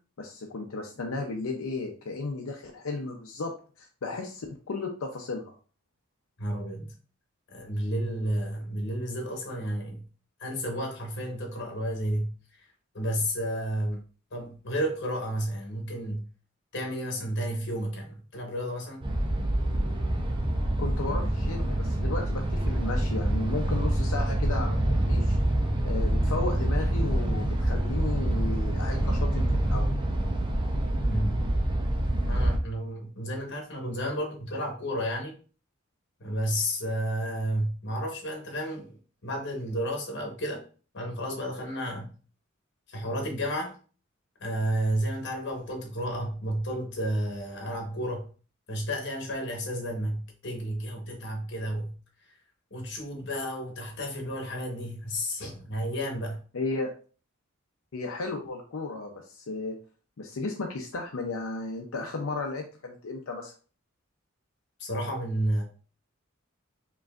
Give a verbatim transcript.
بس كنت باستناها بالليل إيه، كإني داخل حلم بالضبط، باحس بكل تفاصيلها. يا نهار أبيض! آآ بالليل بالليل بالذات أصلًا يعني أنسب وقت حرفيًا تقرأ رواية زي دي. بس آمم، طب غير القراءة مثلًا يعني ممكن تعمل إيه مثلًا تاني في يومك يعني، بتلعب رياضة مثلًا؟ كنت باروح الgym بس دلوقتي باكتفي بالمشي، يعني ممكن نُص ساعة كده على الكورنيش آآ بتفوّق دماغي وبتخلّيني أعيد نشاطي من الأول. إمم. أنا أنا زي ما أنت عارف أنا كنت زمان برضه كنت بالعب كورة يعني، بس ما أعرفش بقى أنت فاهم، بعد الدراسة بقى وكده، بعد ما خلاص بقى دخلنا في حوارات الجامعة، آآ زي ما أنت عارف بقى بطّلت قراءة، بطّلت ألعب كورة، فاشتقت يعني شوية للإحساس ده إنك تجري كده وتتعب كده و وتشوط بقى وتحتفل بقى والحاجات دي، بس أيام بقى. هي هي حلوة الكورة بس بس جسمك يستحمل، يعني أنت آخر مرّة لعبت كانت إمتى مثلًا؟ بصراحة من